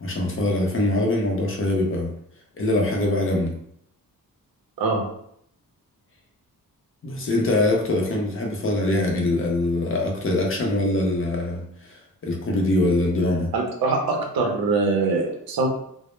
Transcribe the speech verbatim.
عشان اتفرج على فيلم عربي الموضوع شويه بيبقى، الا لو حاجه بقى جامده. اه. بس انت اكتر افلام بتحب تتفرج عليها يعني ال- ال- اكتر الاكشن ولا ال- الكوميدي ولا الدراما؟ انا بصراحه اكتر آه، صنف